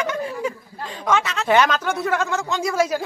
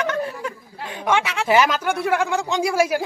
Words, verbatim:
ও টাকা হ্যাঁ মাত্র দুশো টাকা তোমার কম দিয়ে ফেলাইছেন।